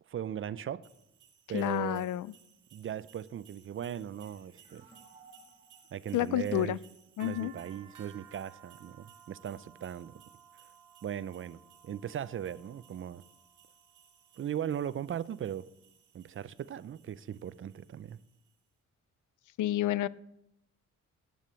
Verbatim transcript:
fue un gran shock, pero Claro, ya después como que dije, bueno, no, este, hay que la cultura. entender, no es mi Ujú. país, no es mi casa, ¿no? Me están aceptando. Bueno, bueno, empecé a ceder, ¿no? Como, pues igual no lo comparto, pero empecé a respetar, ¿no? Que es importante también. Sí, bueno,